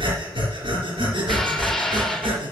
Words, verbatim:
(no speech)